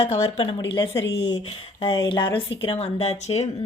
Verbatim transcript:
Cover பண்ண முடியல. சரி எல்லாரும் சீக்கிரம் வந்தாச்சு.